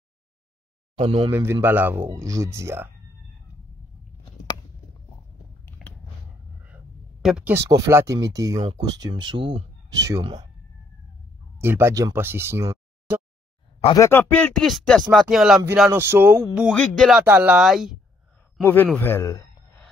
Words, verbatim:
On nou même vin balavo jodi a. Peuple qu'est-ce qu'on flatte et mette yon costume sous sûrement. Il pas j'aime passer si yon. Avec un pile tristesse matin l'am vin annonce ou bourrique de la talaille. Mauvaise nouvelle.